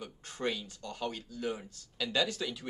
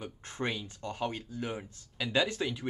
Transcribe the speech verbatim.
the trains or how it learns. And that is the intuition